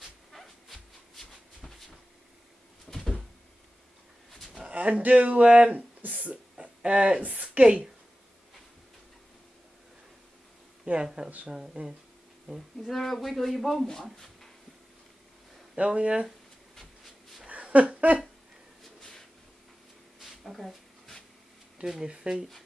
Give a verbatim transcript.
and do um, uh, ski. Yeah, that's right, yeah. yeah. Is there a wiggly bum one? Oh, yeah. Okay. Doing your feet.